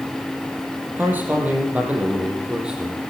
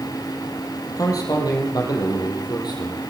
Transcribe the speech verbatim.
Corresponding Bakalori Kursu.